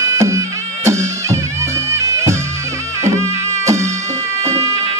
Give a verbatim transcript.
(no speech)